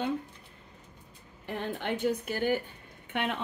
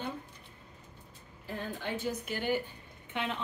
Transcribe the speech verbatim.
and I just get it kind of